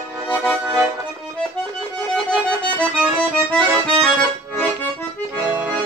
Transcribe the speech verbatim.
(no speech)